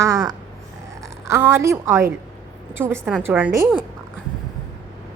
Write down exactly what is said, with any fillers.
Olive oil చూపిస్తున్నాను చూడండి.